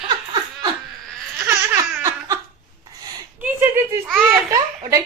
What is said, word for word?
কিসে যে দৃষ্টি এটা ওটা